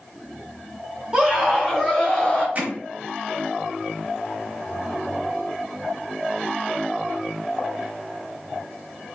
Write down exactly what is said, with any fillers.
(no speech)